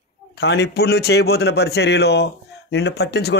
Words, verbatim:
కానీ ఇప్పుడు నువ్వు చేయబోతున్న పరిచర్యలో నిన్ను పట్టించుకో